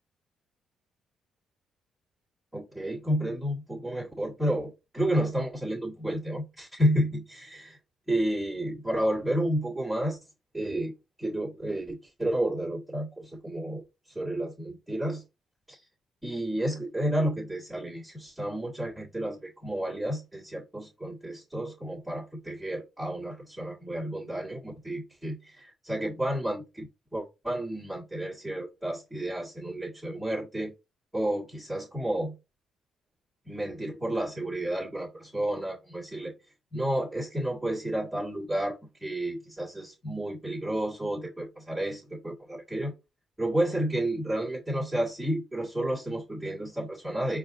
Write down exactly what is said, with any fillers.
Ok, comprendo un poco mejor, pero creo que nos estamos saliendo un poco del tema. Y para volver un poco más, eh, quiero, eh, quiero abordar otra cosa como sobre las mentiras. Y es, era lo que te decía al inicio, o sea, mucha gente las ve como válidas en ciertos contextos, como para proteger a una persona como de algún daño, como te digo, que, o sea, que puedan, man- que puedan mantener ciertas ideas en un lecho de muerte, o quizás como mentir por la seguridad de alguna persona, como decirle, no, es que no puedes ir a tal lugar porque quizás es muy peligroso, te puede pasar esto, te puede pasar aquello. Pero puede ser que realmente no sea así, pero solo estemos protegiendo a esta persona de